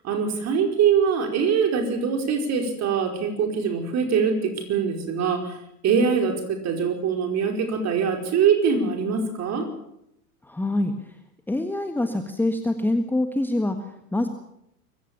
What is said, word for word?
あの、最近は エーアイ が自動生成した健康記事も増えてるって聞くんですが、エーアイ が作った情報の見分け方や注意点はありますか？はい。エーアイ が作成した健康記事は、まず